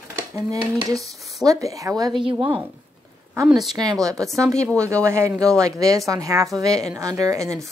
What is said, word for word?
and then you just flip it however you want. I'm going to scramble it, but some people would go ahead and go like this on half of it and under, and then